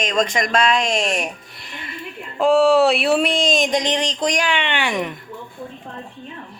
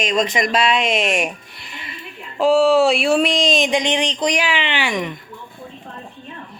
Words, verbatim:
Huwag salbahe. Oh, Yumi, daliri ko yan.